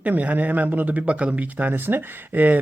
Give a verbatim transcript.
Değil mi? Hani hemen bunu da bir bakalım bir iki tanesine. E,